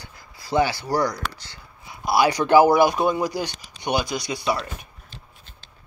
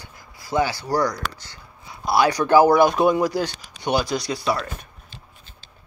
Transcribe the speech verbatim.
Last words. I forgot where I was going with this, so let's just get started.